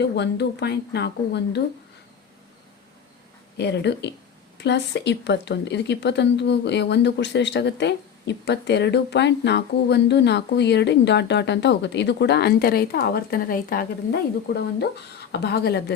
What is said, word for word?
ಒಂದು ಪಾಯಿಂಟ್ ನಾಲ್ಕು ಒಂದು ಎರಡು ಪ್ಲಸ್ ಇಪ್ಪತ್ತೊಂದು. ಇದಕ್ಕೆ ಇಪ್ಪತ್ತೊಂದು ಒಂದು ಕೂಡಿಸಿದ್ರೆ ಎಷ್ಟಾಗುತ್ತೆ? ಇಪ್ಪತ್ತೆರಡು ಪಾಯಿಂಟ್ ನಾಲ್ಕು ಒಂದು ನಾಲ್ಕು ಎರಡು ಡಾಟ್ ಡಾಟ್ ಅಂತ ಹೋಗುತ್ತೆ. ಇದು ಕೂಡ ಅಂತ್ಯರಹಿತ ಆವರ್ತನ ರಹಿತ ಆಗಿರೋದ್ರಿಂದ ಇದು ಕೂಡ ಒಂದು ಅಭಾಗಲಬ್ಧ